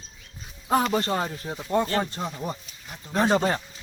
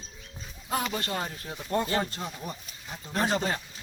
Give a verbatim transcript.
આ બસ આ રહ્યું છે તો કોણ કોણ છો આ તો ગાંડા ભાઈ